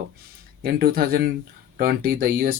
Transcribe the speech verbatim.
In two thousand twenty, the U S